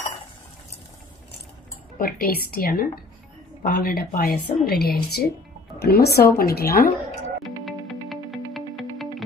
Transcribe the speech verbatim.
ஒரு டேஸ்டியான பாலடை பாயாசம் ரெடி ஆயிடுச்சு. நம்ம சர்வ் பண்ணிக்கலாம்.